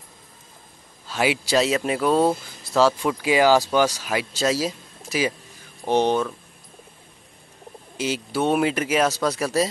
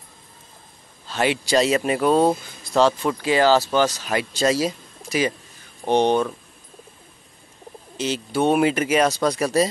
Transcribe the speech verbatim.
Height चाहिए अपने को सात फुट के आसपास हाइट चाहिए, ठीक है। और एक दो मीटर के आसपास कहते हैं